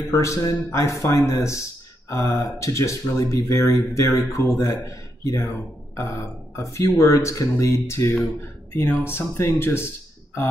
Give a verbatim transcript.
person, I find this uh, to just really be very, very cool that, you know, uh, a few words can lead to, you know, something just